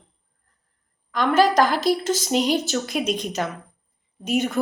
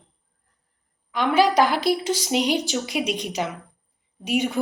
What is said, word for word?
আমরা তাহাকে একটু স্নেহের চক্ষে দেখিতাম। দীর্ঘ